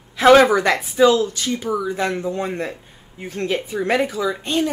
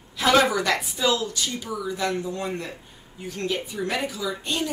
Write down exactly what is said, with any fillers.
However, that's still cheaper than the one that you can get through MediCalert, and